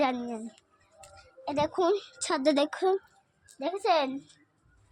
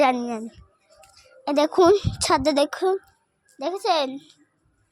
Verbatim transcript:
জানি জানি দেখুন ছাদে দেখুন দেখেছেন